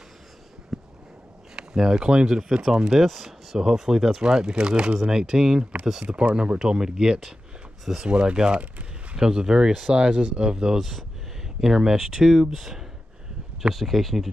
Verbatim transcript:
Now it claims that it fits on this, so hopefully that's right, because this is an eighteen, but this is the part number it told me to get. So this is what I got. It comes with various sizes of those inner mesh tubes, just in case you need to